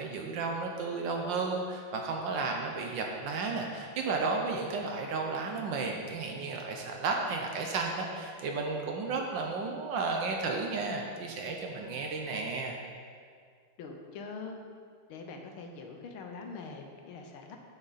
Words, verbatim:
giữ rau nó tươi lâu hơn mà không có làm nó bị dập lá nè. Nhất là đối với những cái loại rau lá nó mềm, chẳng hạn như là cái xà lách hay là cải xanh đó, thì mình cũng rất là muốn là nghe thử nha, chia sẻ cho mình nghe đi nè. Được chứ, để bạn có thể giữ cái rau lá mềm như là xà lách